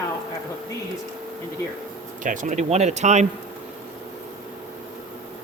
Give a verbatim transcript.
Now I have to hook these into here. Okay, so I'm going to do one at a time.